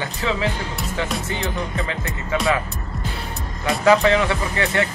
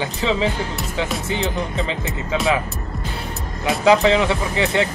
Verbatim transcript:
Relativamente pues está sencillo, solamente quitar la, la tapa. Yo no sé por qué decía